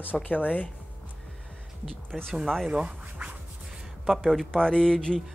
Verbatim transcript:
Só que ela é... de, parece um nylon, ó. Papel de parede,